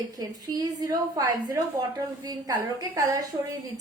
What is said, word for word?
দেখলেন three zero five zero bottle green colour. ওকে, colour সরিয়ে দিচ্ছি।